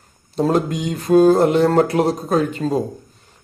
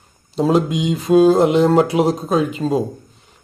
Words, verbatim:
നമ്മൾ ബീഫ് അല്ലെങ്കിൽ മറ്റുള്ളതൊക്കെ കഴിക്കുമ്പോൾ